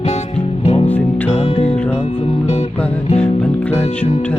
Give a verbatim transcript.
มองเส้นทางที่เรากำลังไปมันไกลจนแท